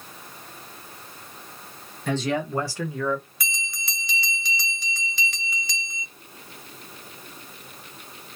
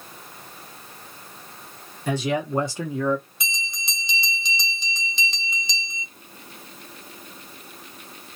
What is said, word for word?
As yet, Western Europe